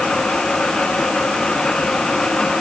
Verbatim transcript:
(no speech)